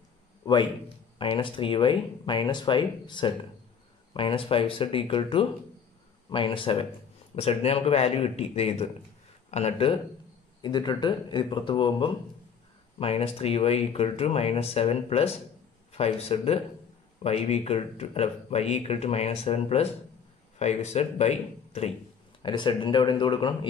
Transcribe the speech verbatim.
y minus three y minus five z minus five z equal to minus seven. Z ne namukku value kitti idu annattu idittu ippurthu pogumbom minus three y equal to minus seven plus five z y equal to y equal to minus seven plus five z by three. That is z inde avade endu kodukanam